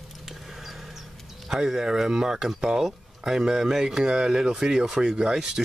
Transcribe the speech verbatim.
Hi there, uh, Mark and Paul. I'm uh, making a little video for you guys to